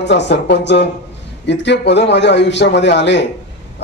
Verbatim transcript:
सरपंच इतके पद माझ्या आयुष्यामध्ये आले